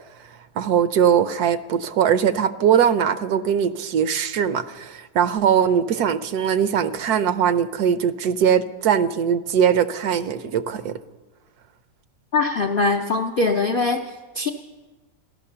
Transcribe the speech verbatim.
然后就还不错，而且它播到哪它都给你提示嘛。然后你不想听了，你想看的话，你可以就直接暂停，就接着看下去就可以了。那还蛮方便的，因为听